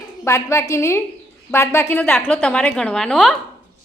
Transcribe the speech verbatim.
બાદબાકીની બાદબાકીનો દાખલો તમારે ગણવાનો